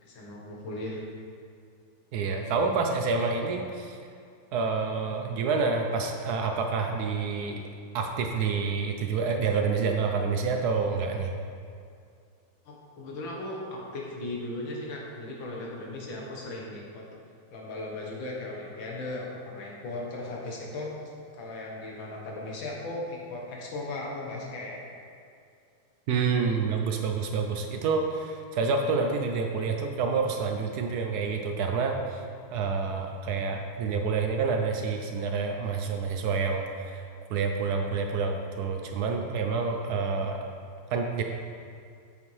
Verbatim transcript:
S M A belum kuliah. Iya, kamu pas S M A ini eh, gimana? Pas eh, apakah di aktif di itu juga eh, di akademis dan non akademisnya atau enggak nih? Oh, kebetulan aku aktif di dulunya sih Kak. Jadi kalau di akademis ya aku sering ikut lomba-lomba juga kayak Olimpiade, aku pernah ikut. Terus habis itu kalau yang di non akademisnya aku ikut Expo Kak, aku basket. Hmm, bagus, bagus, bagus. Itu cocok tuh nanti di dunia kuliah tuh kamu harus lanjutin tuh yang kayak gitu karena eh, kayak dunia kuliah ini kan ada sih sebenarnya mahasiswa-mahasiswa yang kuliah pulang, kuliah pulang tuh. Cuman memang eh, kan